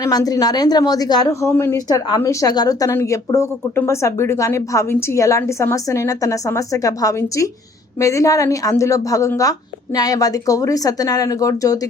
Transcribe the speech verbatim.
మంత్రి నరేంద్ర మోదీ గారు, home minister Amit Shah గారు తనను ఎప్పుడూ ఒక కుటుంబ సభ్యుడుగానే భావించి ఎలాంటి సమస్యనైనా తన సమస్యగా భావించి మెదిలారని, అందులో భాగంగా న్యాయవాది కొవ్వూరి సత్యనారాయణ గౌడ్, జ్యోతి